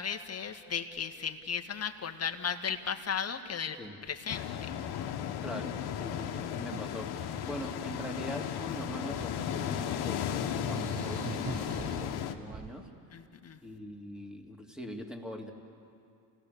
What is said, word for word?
a veces de que se empiezan a acordar más del pasado que del sí. presente. Claro, sí, sí, me pasó. Bueno, en realidad con mi mamá me pasó cuando tengo años uh-huh. y inclusive yo tengo ahorita